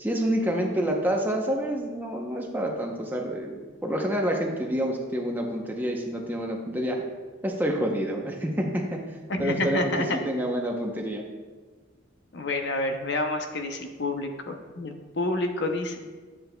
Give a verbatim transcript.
Si es únicamente la taza, ¿sabes? No, no es para tanto. O sea, eh, por lo general la gente, digamos que tiene buena puntería y si no tiene buena puntería, estoy jodido. Pero esperemos que sí tenga buena puntería. Bueno, a ver, veamos qué dice el público. Y el público dice,